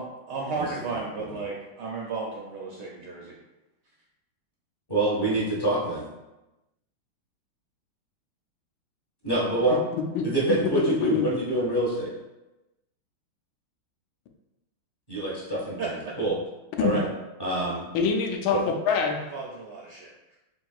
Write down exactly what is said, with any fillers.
I'm Harvey Vine, but like, I'm involved in real estate in Jersey. Well, we need to talk then. No, but what, it depends what you do, what do you do in real estate? You like stuff and things, cool, alright. Um, and you need to talk to Brad